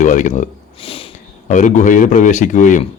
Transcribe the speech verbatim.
പ്രതിപാദിക്കുന്നത്. അവർ ഗുഹയിൽ പ്രവേശിക്കുകയും